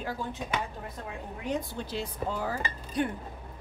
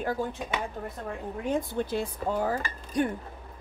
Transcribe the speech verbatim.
We are going to add the rest of our ingredients, which is our